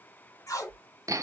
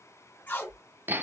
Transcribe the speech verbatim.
(no speech)